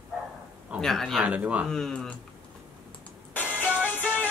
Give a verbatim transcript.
เนี่ยอันนี้แล้วนี่ว่า